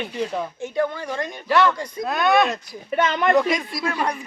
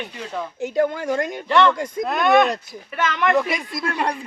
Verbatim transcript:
এইটা মনে ধরেনি লোকের সিপি হয়ে যাচ্ছে, এটা আমার লোকের সিপির মাছ।